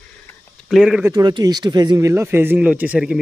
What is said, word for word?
క్లియర్గా చూడొచ్చు east facing villa. ఫేజింగ్లో వచ్చేసరికి